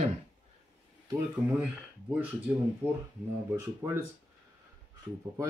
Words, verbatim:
Только мы больше делаем упор на большой палец, чтобы попасть.